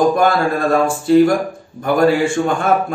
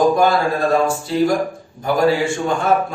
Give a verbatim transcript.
सोपाननिनदांश्चैव भवनेषु महात्मा